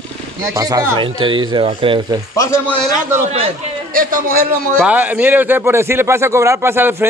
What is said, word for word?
Pasa al frente, dice, va a creer usted. Pase modelando, López. Esta mujer no modela. Pa, mire usted, por decirle pasa a cobrar, pasa al frente.